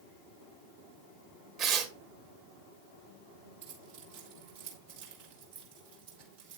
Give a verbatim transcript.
(no speech)